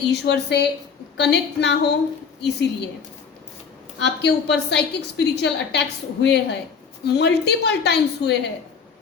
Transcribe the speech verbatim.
ईश्वर से कनेक्ट ना हो, इसीलिए आपके ऊपर साइकिक स्पिरिचुअल अटैक्स हुए हैं, मल्टीपल टाइम्स हुए हैं,